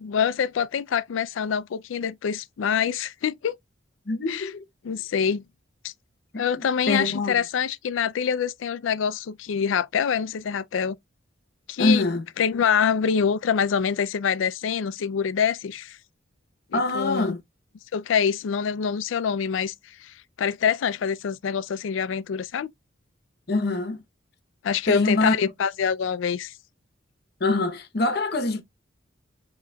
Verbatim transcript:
Você pode tentar começar a andar um pouquinho, depois mais. Não sei. Eu também Tem acho uma. interessante que na trilha às vezes tem os negócios que rapel, eu não sei se é rapel, que Aham. prende uma árvore em outra, mais ou menos, aí você vai descendo, segura e desce. Tipo, Ah, não sei o que é isso, não lembro o nome do seu nome, mas parece interessante fazer esses negócios assim de aventura, sabe? aham. Acho que eu Tem uma. tentaria fazer alguma vez. Aham. Igual aquela coisa de